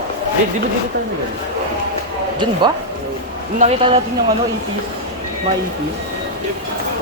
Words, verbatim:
Di ba dito tayo nagano? Diyan ba? Yung nakita natin yung ano, ipis. Ma-ipis.